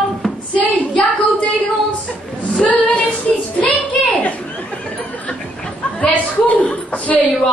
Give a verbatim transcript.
Zei Jacco tegen ons, zullen we eens iets drinken? Best goed, zei Johan.